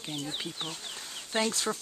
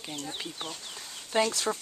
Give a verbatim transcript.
New people. Thanks for